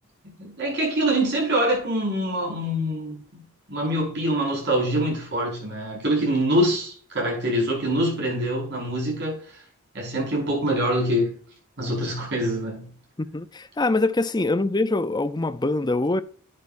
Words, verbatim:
É que aquilo a gente sempre olha com uma, um- uma miopia, uma nostalgia muito forte, né? Aquilo que nos caracterizou, que nos prendeu na música, é sempre um pouco melhor do que as outras coisas, né? Uhum. Ah, mas é porque assim, eu não vejo alguma banda hoje.